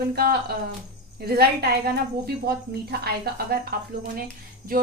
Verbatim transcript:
उनका रिजल्ट आएगा ना वो भी बहुत मीठा आएगा। अगर आप लोगों ने जो